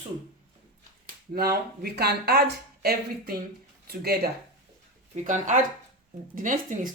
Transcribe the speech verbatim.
two. Now we can add everything together. We can add, the next thing is